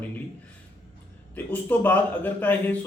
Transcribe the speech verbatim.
ਤੇ ਉਸ ਤੋਂ ਬਾਅਦ ਅਗਰ ਤਾਂ ਇਹ